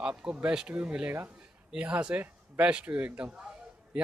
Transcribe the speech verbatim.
आपको best view मिलेगा यहाँ से, बेस्ट व्यू एकदम।